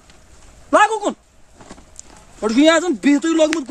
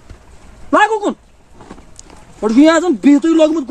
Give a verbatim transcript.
लागो कुन बिहान बिहतै लगमुत